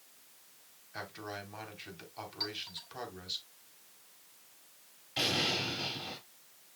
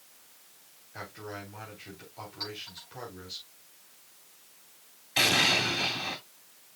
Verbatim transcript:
After I monitored the operation's progress,